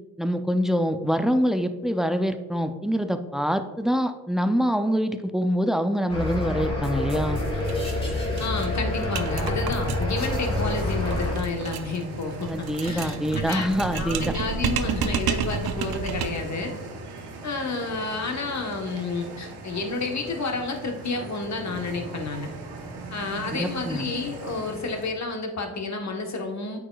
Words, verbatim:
நம்ம கொஞ்சம் வர்றவங்கள எப்படி வரவேற்கிறோம் அப்படிங்கிறத பார்த்து தான் நம்ம அவங்க வீட்டுக்கு போகும்போது அவங்க நம்மள வந்து வரவேற்பாங்க இல்லையா? ஆ கண்டிப்பாங்க. அதுதான் கிவ் அண்ட் டேக் பாலிசி மாதிரி தான் எல்லாமே இப்போ. அதேதான், ஆனா அதேதான், யாருடைய அதேதான். யாரையும் வந்து நான் எதிர்பார்த்து போறது கிடையாது. ஆ ஆனா ம் என்னுடைய வீட்டுக்கு வரவங்க திருப்தியா போணும்னு தான் நான் நினைப்பேன் நானு. ஆ அதே சிறப்புங்க. மாதிரி ஒரு சில பேர்லாம் வந்து பார்த்தீங்கன்னா, மனசு ரொம்